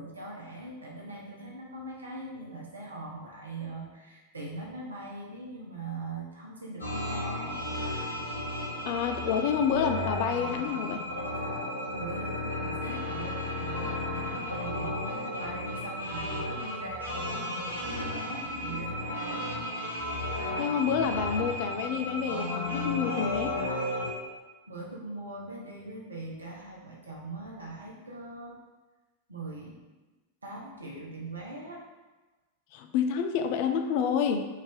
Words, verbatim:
Cho rẻ, tại bữa nay tui thấy nó có mấy cái giống như là xe hộp lại, ờ, tiền vé máy bay nếu như mà hông xin được visa á. À, ủa thế hôm bữa là bà bay hãng nào vậy? Bữa tui đi bằng sếp, bữa bữa là tui đặt vé máy bay xong rồi bữa đi ra Đà Nẵng thì ra Thế hôm bữa là bà mua cả vé đi vé về là bà hết nhiêu tiền đấy? Bữa tui mua vé đi vé về cả hai vợ chồng á là hết có mười tám triệu tiền vé á. mười tám triệu vậy là mắc rồi.